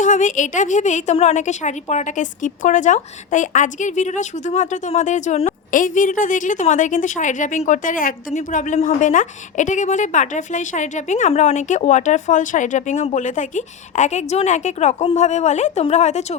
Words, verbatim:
হবে এটা ভেবেই তোমরা অনেকে শাড়ি পরাটাকে স্কিপ করে যাও। তাই আজকের ভিডিওটা শুধুমাত্র তোমাদের জন্য। এই ভিডিওটা দেখলে তোমাদের কিন্তু শাড়ি ড্র্যাপিং করতে আর একদমই প্রবলেম হবে না। এটাকে বলে বাটারফ্লাই শাড়ি ড্র্যাপিং, আমরা অনেকে ওয়াটারফল শাড়ি ড্র্যাপিংও বলে থাকি, এক একজন এক এক রকমভাবে বলে। তোমরা হয়তো